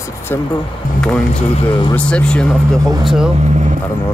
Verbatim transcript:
September. I'm going to the reception of the hotel. I don't know